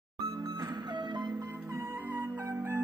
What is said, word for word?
(no speech)